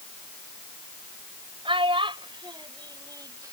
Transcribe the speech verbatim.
I actually need